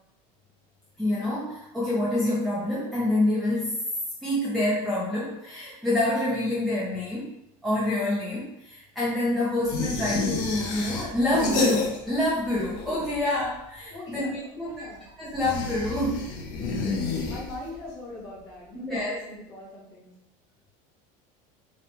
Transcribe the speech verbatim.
you know, okay, what is your problem? And then they will speak their problem without revealing their name or real name. And then the host will try to, you know, love guru, love guru. Okay, yeah. The Okay, name of the yeah. group is Love Guru. My mind has heard about that. Maybe I Yes. should recall some things.